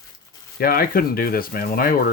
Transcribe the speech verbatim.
Yeah, I couldn't do this, man. When I ordered